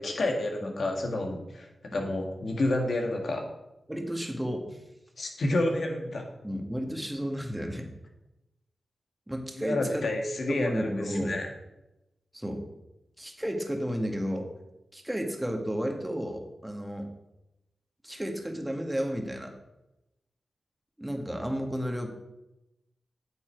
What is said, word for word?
機械でやるのか、その、なんかもう肉眼でやるのか、割と手動。手動でやるんだ。うん、割と手動なんだよね。まあ、機械使って、すげえやるんですね。そう。機械使ってもいいんだけど、機械使うと割と、あの、機械使っちゃダメだよみたいな、なんか暗黙の了